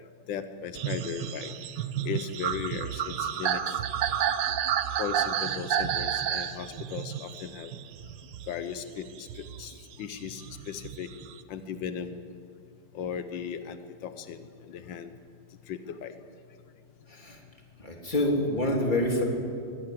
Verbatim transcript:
Death by spider bite is very rare since clinics, poison control centers, and hospitals often have various spe- spe- species-specific antivenom or the antitoxin in the hand to treat the bite. Right. So one of the very fir-